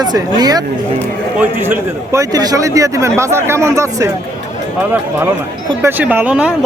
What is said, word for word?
আছে নিয়ত পঁয়ত্রিশ হলে দিয়ে দিবেন। বাজার কেমন যাচ্ছে? বাজার ভালো না, খুব বেশি ভালো না।